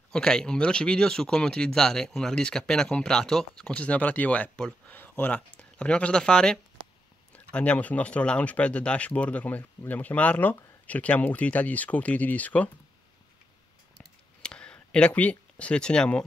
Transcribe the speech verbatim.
Ok, un veloce video su come utilizzare un hard disk appena comprato con sistema operativo Apple. Ora, la prima cosa da fare, andiamo sul nostro launchpad, dashboard, come vogliamo chiamarlo, cerchiamo utilità disco, utility disco, e da qui selezioniamo